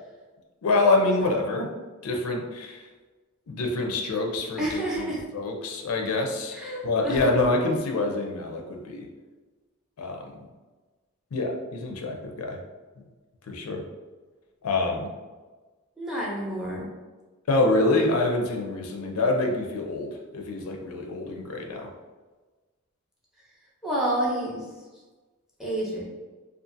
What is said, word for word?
Well, I mean, whatever. Different different strokes for different folks, I guess. But yeah, no, I can see why Zayn Malik would be. Um, yeah, he's an attractive guy for sure. Um, Not anymore. oh, really? I haven't seen him recently. That would make me feel old if he's like really old and gray now. Well, he's Asian.